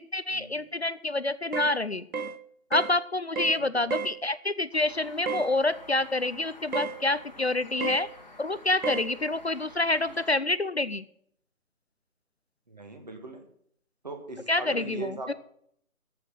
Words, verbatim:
किसी भी इंसिडेंट की वजह से ना रहे। अब आपको मुझे ये बता दो कि ऐसी सिचुएशन में वो औरत क्या करेगी, उसके पास क्या सिक्योरिटी है और वो क्या करेगी? फिर वो कोई दूसरा हेड ऑफ द फैमिली ढूंढेगी? नहीं, बिल्कुल नहीं। तो तो इस क्या अगर करेगी ये वो? हिसाब